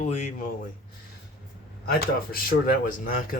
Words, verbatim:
Holy moly. I thought for sure that was not going to